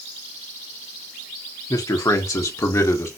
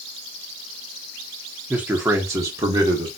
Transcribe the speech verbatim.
Mister Francis permitted us